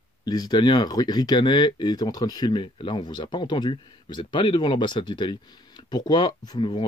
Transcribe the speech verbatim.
les Italiens ricanaient et étaient en train de filmer. Là, on ne vous a pas entendu. Vous n'êtes pas allé devant l'ambassade d'Italie. Pourquoi vous ne vous